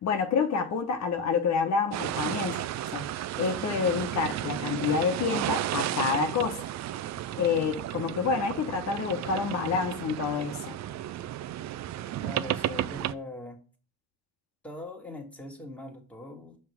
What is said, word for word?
Bueno, creo que apunta a lo, a lo que hablábamos al comienzo. O sea, esto de dedicar la cantidad de tiempo a cada cosa. Eh, como que bueno, hay que tratar de buscar un balance en todo eso. Claro, sí, como todo en exceso es malo, todo